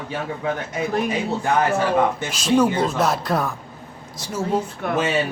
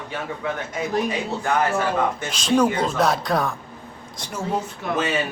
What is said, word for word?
younger brother Abel. Please Abel dies go. at about fifteen Snoobles dot com. Snoobles. When